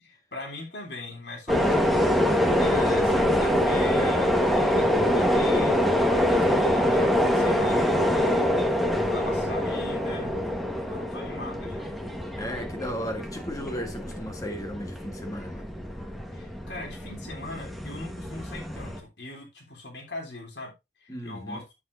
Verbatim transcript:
Para mim também, mas só que é, sexta-feira, dá uma saída, tô animado aí. É, que da hora. Que tipo de lugar você costuma sair geralmente de fim de semana? Cara, de fim de semana eu não costumo sair tanto. Eu, tipo, sou bem caseiro, sabe? Eu Uhum. gosto